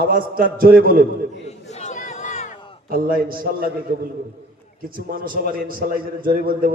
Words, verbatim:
আওয়াজটা জোরে বলুন আল্লাহ ইনশাআল্লাহ কবুল করুন। কিছু মানুষ আবার ইনশাআল্লাহ জোরে বলতে